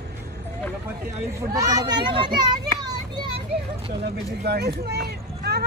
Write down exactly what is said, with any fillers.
चला बेटी जाएंगे।